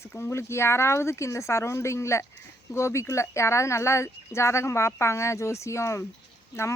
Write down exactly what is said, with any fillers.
உங்களுக்கு யாராவதுக்கு இந்த சரௌண்டிங்கில் கோபிக்குள்ளே யாராவது நல்லா ஜாதகம் பார்ப்பாங்க ஜோசியம் நம்ம